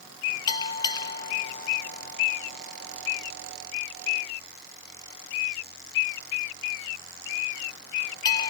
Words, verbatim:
(no speech)